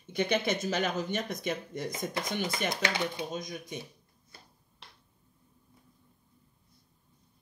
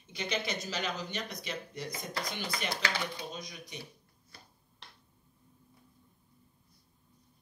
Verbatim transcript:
Quelqu'un qui a du mal à revenir parce que cette personne aussi a peur d'être rejetée.